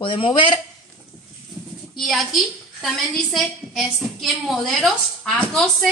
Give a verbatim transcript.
podemos ver. Y aquí también dice es que modelos A doce